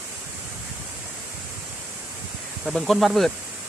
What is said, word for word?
แต่เบิ่งคนวัดเวิร์ด